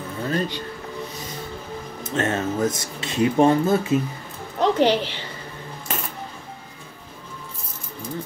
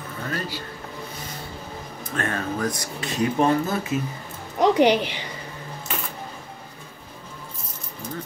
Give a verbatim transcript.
Alright. And let's keep on looking. Okay.